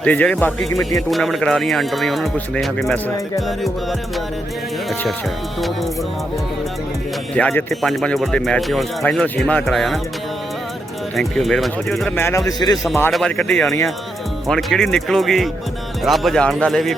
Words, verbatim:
ਤੇ ਜਿਹੜੇ ਬਾਕੀ ਕਮੇਟੀਆਂ ਟੂਰਨਾਮੈਂਟ ਕਰਾ ਰਹੀਆਂ ਅੰਡਰ ਦੀਆਂ ਉਹਨਾਂ ਨੂੰ ਕੋਈ ਸੁਨੇਹਾ ਕੋਈ ਮੈਸੇਜ? ਅੱਛਾ ਅੱਛਾ ਦੋ ਦੋ ਓਵਰ ਨਾ ਲਿਆ ਕਰੋ ਤੇ ਅੱਜ ਇੱਥੇ ਪੰਜ ਪੰਜ ਓਵਰ ਦੇ ਮੈਚ ਹੁਣ ਫਾਈਨਲ ਛੇਵਾਂ ਕਰਾਇਆ ਨਾ। ਥੈਂਕ ਯੂ, ਮਿਹਰਬਾਨੀ। ਜੀ ਉਧਰ man of the series smart ਬਾਜ ਕੱਢੀ ਜਾਣੀ ਆ, ਹੁਣ ਕਿਹੜੀ ਨਿਕਲੂਗੀ ਰੱਬ ਜਾਣਦਾ। ਲੈ ਵੀ